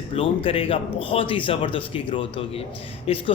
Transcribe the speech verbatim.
Bloom करेगा, बहुत ही ज़बरदस्त की ग्रोथ होगी। इसको